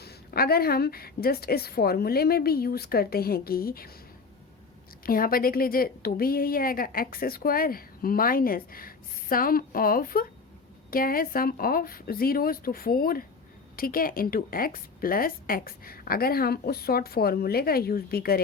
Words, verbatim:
अगर हम जस्ट इस फॉर्मूले में भी यूज़ करते हैं कि यहाँ पर देख लीजिए तो भी यही आएगा, x square minus sum of क्या है, सम ऑफ ज़ीरोज़ तो फोर, ठीक है, इंटू एक्स प्लस एक्स। अगर हम उस शॉर्ट फॉर्मूले का यूज़ भी करें